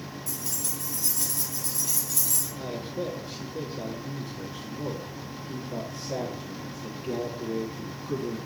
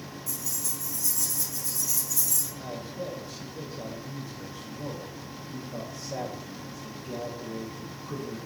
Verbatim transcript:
I bet she thinks I'm easy, but she won't. He thought savage to gallop away from equivalent